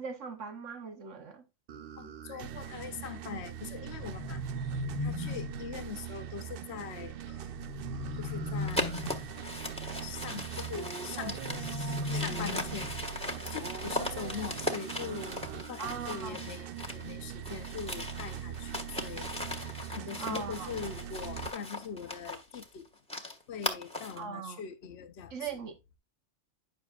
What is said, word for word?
在上班吗？还是怎么的？哦，周末他会上班，可是因为我妈妈她去医院的时候都是在，就是在上就是上上班的天，就不是周末，所以就啊也没也没时间就带她去，所以很多时候都是我，不然就是我的弟弟会带我妈妈去医院这样。就是你。